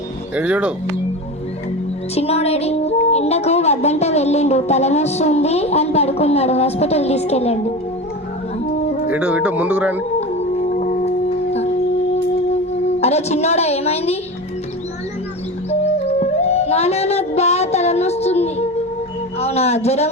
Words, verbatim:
ఏడు చూడు చిన్నోడేడి ఎండకు వద్దంటే వెళ్ళిండు, తలనొస్తుంది అని పడుకున్నాడు, హాస్పిటల్ తీసుకెళ్ళండి. ఇటు ఇటు ముందుకు రండి. అరే చిన్నోడా ఏమైంది? నాన్న నాకు బాగా తలనొస్తుంది. అవునా జ్వరం